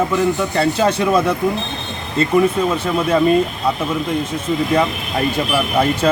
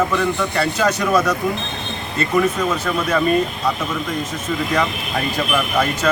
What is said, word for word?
आतापर्यंत त्यांच्या आशीर्वादातून एकोणीसव्या वर्षामध्ये आम्ही आतापर्यंत यशस्वीरित्या आईच्या प्रा आईच्या